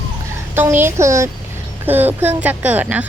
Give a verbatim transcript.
ตรงนี้คือคือเพิ่งจะเกิดนะคะ